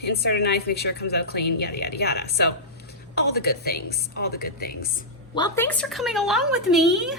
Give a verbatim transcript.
insert a knife, make sure it comes out clean, yada, yada, yada. So all the good things, all the good things. Well, thanks for coming along with me.